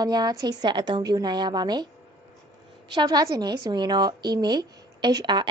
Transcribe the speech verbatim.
များချိတ်ဆက်အသုံးပြုနိုင်ရပါမယ်။လျှောက်ထားခြင်းနဲ့ဆိုရင်တော့ email h r